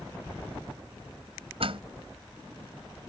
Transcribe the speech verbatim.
(no speech)